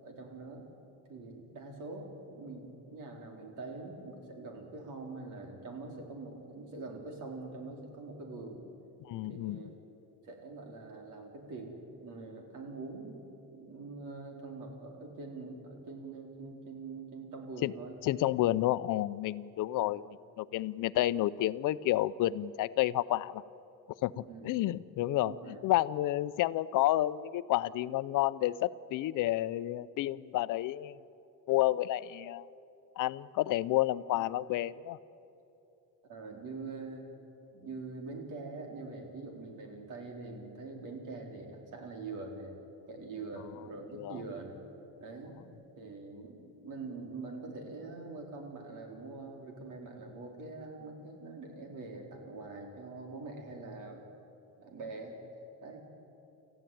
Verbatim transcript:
ở trong đó thì đa số mình nhà nào miền Tây nó sẽ gần một cái hòn, hay là trong nó sẽ có một sẽ gần một cái sông, trong nó sẽ có một cái vườn, ừ, thì ừ. sẽ gọi là làm cái tiệc ăn uống thân mật ở trên ở trên trên trên, trên trong vườn trên, thôi. trên trong vườn đúng không? Ồ, mình đúng rồi, ở miền miền Tây nổi tiếng với kiểu vườn trái cây hoa quả mà. Ừ. Đúng rồi. Các bạn xem nó có những cái quả gì ngon ngon đề xuất tí để team vào đấy mua với lại ăn, có thể mua làm quà mang về đúng không? À, như như Bến Tre như vậy, ví dụ mình về miền Tây thì mình thấy Bến Tre thì đặc sản là dừa này, kẹo dừa này, rồi nước dừa này. Đấy thì mình mình có thể welcome bạn là mua recommend bạn là mua cái mấy cái đó để về tặng quà cho bố mẹ hay là bạn bè. Đấy